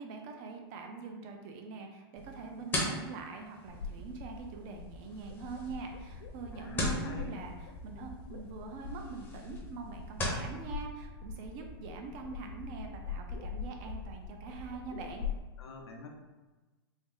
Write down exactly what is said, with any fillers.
Thì bạn có thể tạm dừng trò chuyện nè để có thể bình tĩnh lại hoặc là chuyển sang cái chủ đề nhẹ nhàng hơn nha. Thừa nhận là mình mình vừa hơi mất bình tĩnh, mong bạn thông cảm nha. Cũng sẽ giúp giảm căng thẳng nè và tạo cái cảm giác an toàn cho cả hai nha bạn. Ờ, bạn ơi